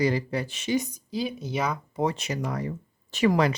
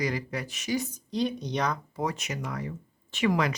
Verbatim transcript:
чотири, п'ять, шість і я починаю. Чим менше